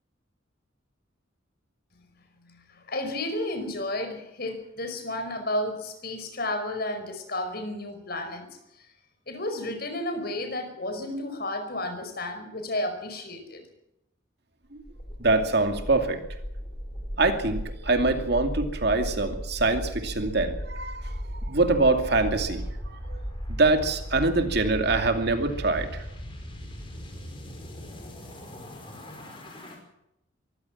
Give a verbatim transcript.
I really enjoyed hit this one about space travel and discovering new planets. It was written in a way that wasn't too hard to understand, which I appreciated. That sounds perfect. I think I might want to try some science fiction then. What about fantasy? That's another genre I have never tried.